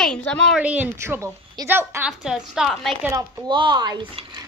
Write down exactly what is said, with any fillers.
James, I'm already in trouble. You don't have to start making up lies.